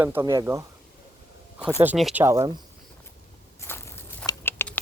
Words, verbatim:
Tomiego, chociaż nie chciałem.